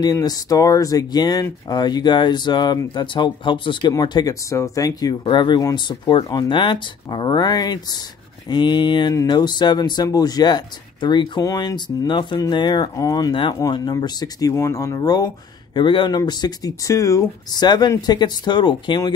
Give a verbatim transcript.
in the stars again. Uh, you guys, um, that's help helps us get more tickets. So thank you for everyone's support on that. All right, and no seven symbols yet. Three coins, nothing there on that one. Number sixty-one on the roll. Here we go, number sixty-two. Seven tickets total. Can we